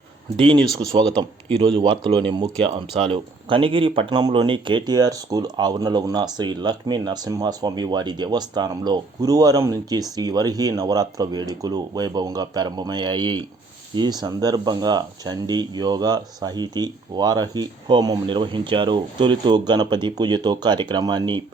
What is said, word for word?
D న్యూస్కు స్వాగతం. ఈరోజు వార్తలోని ముఖ్య అంశాలు. కనిగిరి పట్టణంలోని కేటీఆర్ స్కూల్ ఆవరణలో ఉన్న శ్రీ లక్ష్మీ నరసింహస్వామి వారి దేవస్థానంలో గురువారం నుంచి శ్రీ వరహి నవరాత్ర వేడుకలు వైభవంగా ప్రారంభమయ్యాయి. ఈ సందర్భంగా చండీ, యోగా, సాహితీ, వారాహి హోమం నిర్వహించారు. తొలుత గణపతి పూజతో కార్యక్రమాన్ని